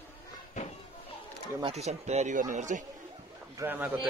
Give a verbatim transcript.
यो माथि छन् तयारी गर्नेहरु चाहिँ ड्रामाको